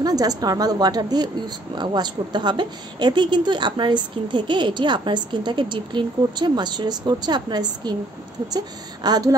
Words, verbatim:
না, just normal water দিয়ে use wash করতে হবে। এতেই কিন্তু আপনার স্কিন থেকে এটি আপনার স্কিনটাকে ডিপ ক্লিন করছে, ময়শ্চারাইজ করছে, আপনার স্কিন হচ্ছে ধুলা